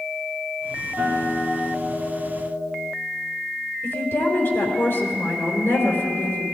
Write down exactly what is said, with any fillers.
If you damage that horse of mine, I'll never forgive you.